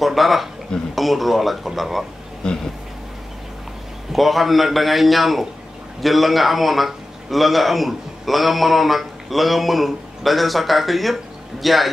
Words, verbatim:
ko dara amoo droit laaj ko dara koo xam ne nag da ngay ñaanlu jël la nga amoon nag la nga amul la nga mënoon nag la nga mënul dajal sa kaaka yëpp jaay